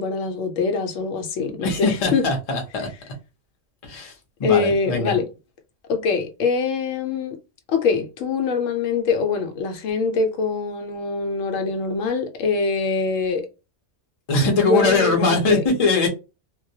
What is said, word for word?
para las goteras o algo así, no sé. Vale, eh, venga. Vale, ok. em, ok, tú normalmente, o bueno, la gente con un horario normal, eh, La gente con un horario normal. puede...